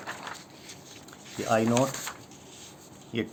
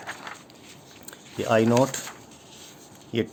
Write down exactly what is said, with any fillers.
ये आई नोट, ये